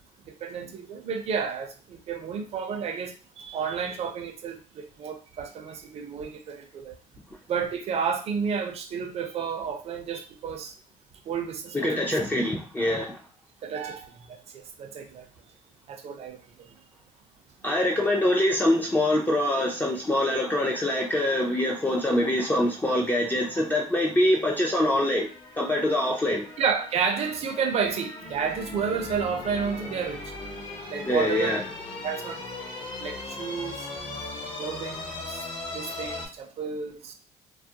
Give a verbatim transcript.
dependency is there. But yeah, as if you're moving forward, I guess online shopping itself with more customers will be moving into into that. But if you're asking me, I would still prefer offline just because old business We can touch and models, feel. Yeah. the touch and feel. That's yes, that's exactly. That's what I would prefer. I recommend only some small pro, some small electronics like uh, earphones or maybe some small gadgets that might be purchased on online compared to the offline. Yeah, gadgets you can buy. See, gadgets whoever sell offline also they are rich. Like Yeah, whatever, yeah. that's not like shoes, clothing, this thing, chappals,